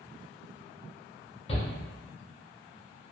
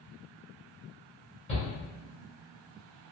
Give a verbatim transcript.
(no speech)